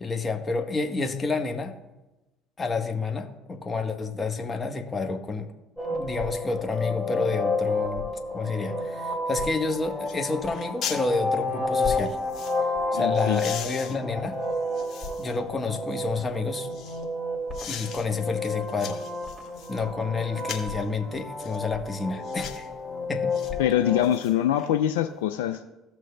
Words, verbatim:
Yo le decía, pero, y, y es que la nena a la semana, o como a las dos semanas, se cuadró con, digamos que otro amigo, pero de otro, ¿cómo sería? O sea, es que ellos, do- es otro amigo, pero de otro grupo social. O sea, la, el novio de la nena, yo lo conozco y somos amigos, y con ese fue el que se cuadró, no con el que inicialmente fuimos a la piscina. Pero digamos, uno no apoya esas cosas.